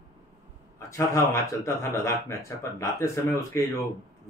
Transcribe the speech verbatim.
अच्छा था, वहाँ चलता था लद्दाख में अच्छा, पर लाते समय उसके जो